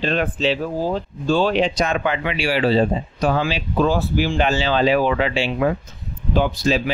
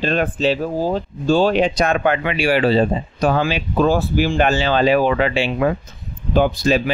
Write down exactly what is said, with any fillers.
का स्लैब है वो दो या चार पार्ट में डिवाइड हो जाता है। तो हम एक क्रॉस बीम डालने वाले हैं वाटर टैंक में, टॉप स्लैब में।